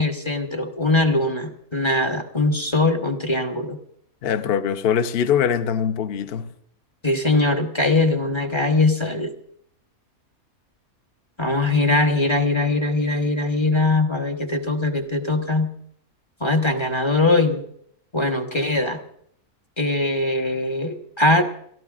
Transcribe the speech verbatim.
el centro, una luna, nada, un sol, un triángulo. El propio solecito, caléntame un poquito. Sí, señor, calle luna, calle sol. Vamos a girar, gira, gira, gira, gira, gira, gira, para ver qué te toca, qué te toca. ¿Dónde está el ganador hoy? Bueno, queda eh, Art